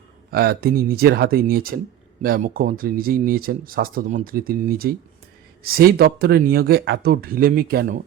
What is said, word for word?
তিনি নিজের হাতেই নিয়েছেন, মুখ্যমন্ত্রী নিজেই নিয়েছেন, স্বাস্থ্যমন্ত্রী তিনি নিজেই। সেই দপ্তরে নিয়োগে এত ঢিলেমি কেন,